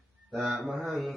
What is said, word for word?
ตะมัง